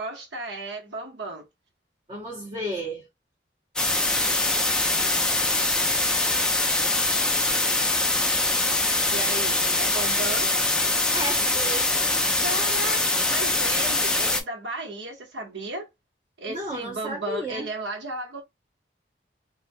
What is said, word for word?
resposta é Bambam. Vamos ver. E aí, é Bambam? Mas ele é da Bahia, você sabia? Esse não, não Bambam, sabia. Ele é lá de Alagoas.